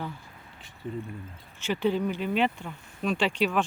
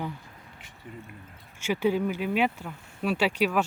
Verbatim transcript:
чотири міліметри. чотири міліметри? Ну такі важкі.